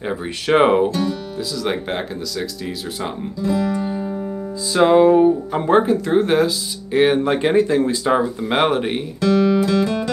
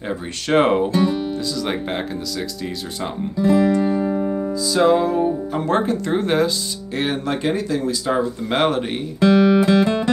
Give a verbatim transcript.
every show. This is like back in the sixties or something. So I'm working through this, and like anything, we start with the melody.